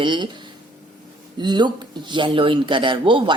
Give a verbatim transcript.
will look yellow in color. वो